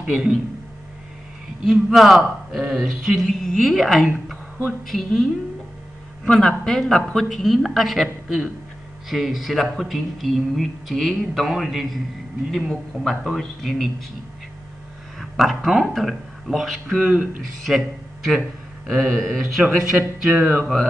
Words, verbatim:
aspirine. Il va euh, se lier à une protéine qu'on appelle la protéine H F E. C'est la protéine qui est mutée dans l'hémochromatose génétique. Par contre, lorsque cette, euh, ce récepteur